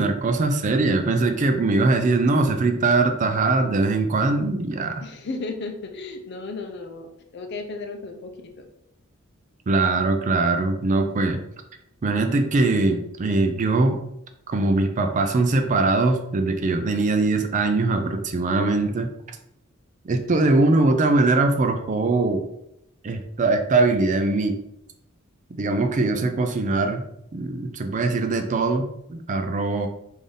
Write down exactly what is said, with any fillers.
Hacer cosas serias. Pensé que me ibas a decir, no, sé fritar tajadas de vez en cuando y ya. No, no, no. Tengo que defenderme un poquito. Claro, claro. No, pues, imagínate que eh, yo, como mis papás son separados desde que yo tenía diez años aproximadamente, esto de una u otra manera forjó esta, esta habilidad en mí. Digamos que yo sé cocinar, mm, se puede decir de todo, arroz.